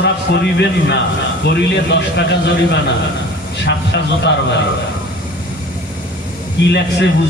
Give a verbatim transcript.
করিবেন না, করিলে দশ টাকা জরিমানা, সাতটা জোতার বাড়ি। কি লেখছে